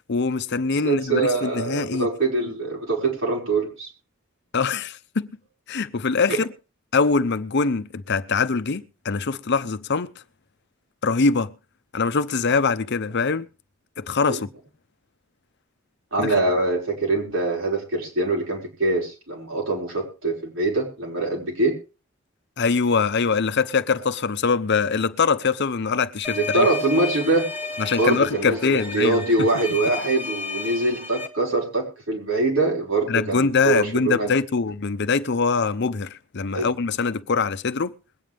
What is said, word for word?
ومستنيين باريس في فرنسا النهائي. بتوقيت ال... بتوقيت فران توريس. وفي الاخر اول ما الجون بتاع التعادل جه انا شفت لحظة صمت رهيبة. انا ما شفت زيها بعد كده، فاهم؟ اتخرسوا. عاملة فاكر انت هدف كريستيانو اللي كان في الكاس لما قطم وشط في البعيدة لما رقت بيكيه؟ ايوه ايوه، اللي خد فيها كارت اصفر بسبب اللي اتطرد فيها بسبب انه قلع التيشيرت اللي تقريبا، اتطرد في الماتش ده عشان كان برضه واخد كان ماسك كارتين. ايوه. احتياطي وواحد واحد ونزل تك كسر تك في البعيدة انا برضه الجون كان ده كورة الجون ده شكرا. بدايته من بدايته هو مبهر، لما اول ما سند الكرة على صدره